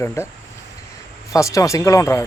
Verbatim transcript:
ഉണ്ട്. First on single ഓണറാണ്